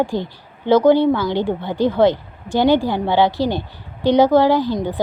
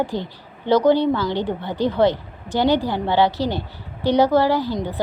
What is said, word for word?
થી લોકોની માંગણી દુભાતી હોય, જેને ધ્યાનમાં રાખીને તિલકવાડા હિન્દુ